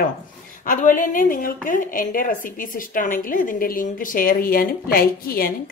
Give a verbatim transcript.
അതുപോലെ തന്നെ നിങ്ങൾക്ക് എൻ്റെ റെസിപ്പീസ് ഇഷ്ടമാണെങ്കിൽ ഇതിൻ്റെ ലിങ്ക് ഷെയർ ചെയ്യാനും ലൈക്ക് ചെയ്യാനും